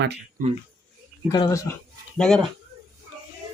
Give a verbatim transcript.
మాట్లాడు ఇక్కడ దగ్గర